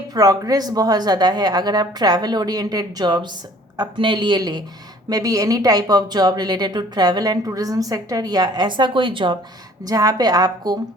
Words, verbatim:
progress बहुत ज़्यादा है अगर आप ट्रैवल ओरिएंटेड जॉब्स अपने लिए ले, may be any type of job related to travel and tourism sector, या ऐसा कोई जॉब जहाँ पे आपको